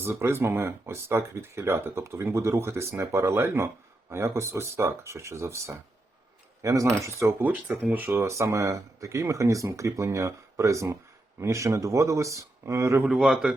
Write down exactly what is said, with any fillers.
з призмами ось так відхиляти. Тобто він буде рухатись не паралельно, а якось ось так, швидше за все. Я не знаю, що з цього вийде, тому що саме такий механізм кріплення призм мені ще не доводилось регулювати.